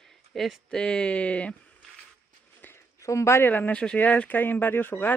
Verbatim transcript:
Este, son varias las necesidades que hay en varios hogares.